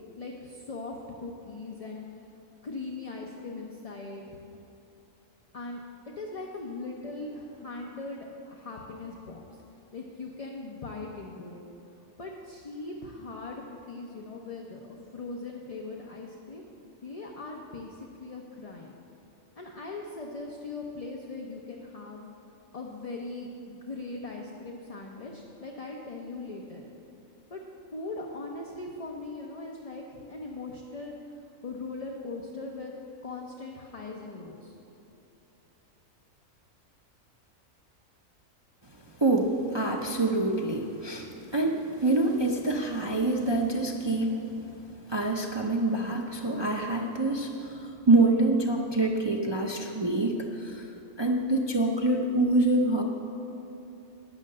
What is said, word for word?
like soft cookies and creamy ice cream inside, and it is like a little handed happiness box. Like you can bite into it. But cheap hard cookies, you know, with frozen flavored ice cream, they are basically a crime. And I'll suggest you a place where you can have a very great ice cream sandwich, like I'll tell you later. But food, honestly, for me, you know, it's like an emotional roller coaster with constant highs and lows. Oh, absolutely. And you know, it's the highs that just keep us coming back. So I had this molten chocolate cake last week, and the chocolate oozing up